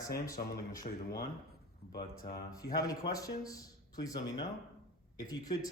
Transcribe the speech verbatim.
same, so I'm only going to show you the one. But uh, if you have any questions, please let me know. If you could